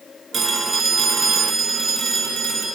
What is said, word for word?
(no speech)